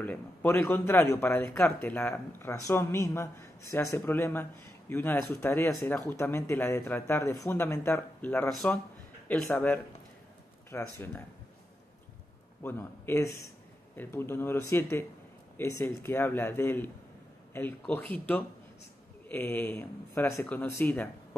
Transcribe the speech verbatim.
problema. Por el contrario, para Descartes, la razón misma se hace problema y una de sus tareas será justamente la de tratar de fundamentar la razón, el saber racional. Bueno, es el punto número siete, es el que habla del el cogito, eh, frase conocida.